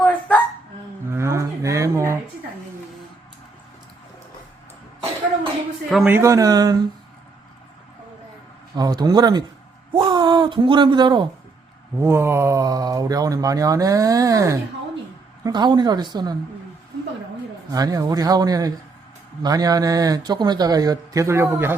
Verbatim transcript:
벌써? 아, 네, 뭐. 알지 당연히. 숟가락 먹어보세요. 그러면 이거는 어 동그라미. 와, 동그라미 달어. 우와, 우리 하온이 많이 하네. 하온이, 하온이. 그러니까 하온이라 그랬어, 는. 응, 금방 하온이라 그랬어. 아니야, 우리 하온이 많이 하네. 조금 있다가 이거 되돌려보기 하자.